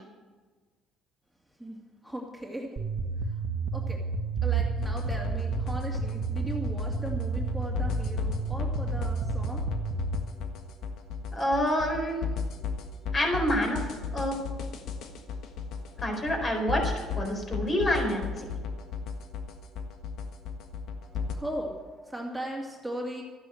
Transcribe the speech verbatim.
Okay. Okay. Like now tell me honestly, did you watch the movie for the hero or for the song? Um, I'm a man of uh, culture. I watched for the storyline and see. Oh, sometimes story